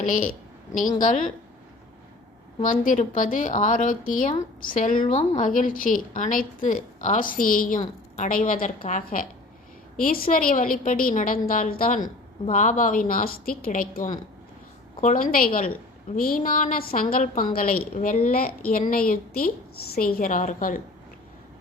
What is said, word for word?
நீங்கள் வந்திருப்பது ஆரோக்கியம், செல்வம், மகிழ்ச்சி அனைத்து ஆசியையும் அடைவதற்காக. ஈஸ்வரிய வழிப்படி நடந்தால்தான் பாபாவின் ஆஸ்தி கிடைக்கும். குழந்தைகள் வீணான சங்கல்பங்களை வெல்ல என்ன யுக்தி செய்கிறார்கள்?